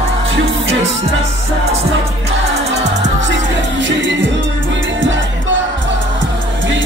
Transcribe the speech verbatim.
You fix that side, stop. She's got treated hood with it like